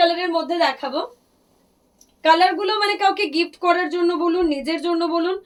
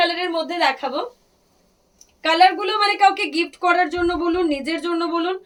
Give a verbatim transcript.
কালারের মধ্যে দেখাবো। কালারগুলো মানে কাউকে গিফট করার জন্য বলুন, নিজের জন্য বলুন,